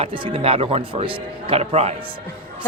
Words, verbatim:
Got to see the Matterhorn first, got a prize.